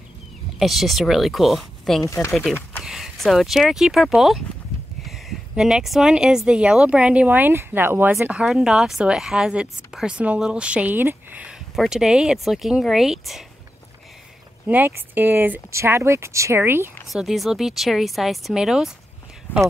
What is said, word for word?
it's just a really cool thing that they do. So Cherokee Purple. The next one is the yellow Brandywine that wasn't hardened off, so it has its personal little shade for today. It's looking great. Next is Chadwick Cherry. So these will be cherry-sized tomatoes. Oh,